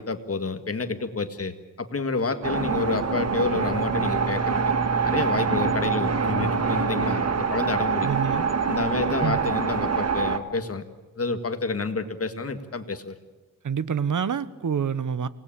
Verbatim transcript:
குடுத்தா போதும். இப்ப என்ன கெட்டு போச்சு? அப்படிங்கிற வார்த்தையில நீங்க ஒரு அப்பாட்டயோ, இல்ல ஒரு அம்மாட்டயோ நீங்க கேட்கறதுக்கு நெறைய வாய்ப்பு ஒரு கடையில இருந்தீங்கன்னா, அந்த குழந்தை அடம் பிடிக்கும். சரிங்க. இந்த மாரி தான் வார்த்தைகள் வந்து அவங்க அப்பா பே பேசுவாங்க. அதாவது ஒரு பக்கத்துல இருக்க நண்பர்ட்ட பேசினாலும் இப்படித்தான் பேசுவாரு. கண்டிப்பா நம்ம ஆனா கு நம்ம வ